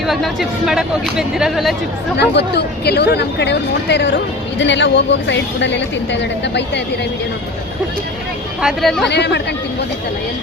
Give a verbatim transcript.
ಇವಾಗ ನಾವು ಚಿಪ್ಸ್ ಮಾಡಕ್ ಹೋಗಿ ಬೆಂದಿರೋದ್ರಲ್ಲ ಚಿಪ್ಸ್. ನಂಗೆ ಗೊತ್ತು ಕೆಲವರು ನಮ್ಮ ಕಡೆಯವ್ರು ನೋಡ್ತಾ ಇರೋರು ಇದನ್ನೆಲ್ಲ ಹೋಗಿ ಹೋಗಿ ಸೈಡ್ ಫುಡ್ ಅಲ್ಲೆಲ್ಲ ತಿಂತಾ ಇದ್ದಾರೆ ಅಂತ ಬೈತಾ ಇದ್ದೀರಾ ವಿಡಿಯೋ ನೋಡ್ತಾರೆ. ಅದ್ರಲ್ಲೂ ಮನೇಲೆ ಮಾಡ್ಕೊಂಡು ತಿನ್ಬೋದಿತ್ತಲ್ಲ.